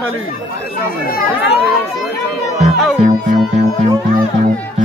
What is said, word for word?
Salut.